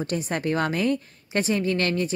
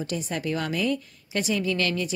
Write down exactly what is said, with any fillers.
တင်ဆက်ပေးပါမယ်။ကချင်ပြည်နယ်မြစ်